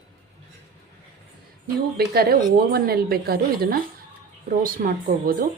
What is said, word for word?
ನೀವು ಬೇಕಾದ್ರೆ ಓವನ್ನಲ್ಲಿ ಬೇಕಾದ್ರೂ ಇದನ್ನು ರೋಸ್ಟ್ ಮಾಡ್ಕೋಬೋದು.